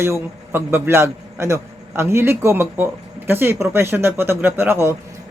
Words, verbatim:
yung pagbablog. Ano, ang hilig ko magpo kasi professional photographer ako.